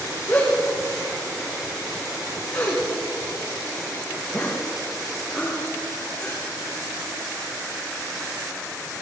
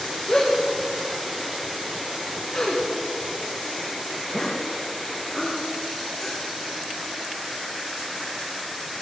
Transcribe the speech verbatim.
(no speech)